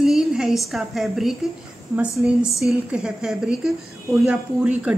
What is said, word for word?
muslin है इसका fabric, muslin silk है फैब्रिक और यह पूरी